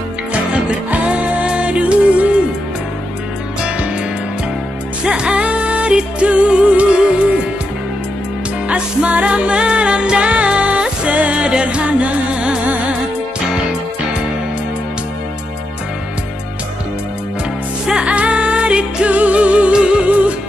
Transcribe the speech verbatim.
tak beradu. Saat itu asmara melanda sederhana. Saat itu